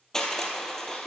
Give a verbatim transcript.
(no speech)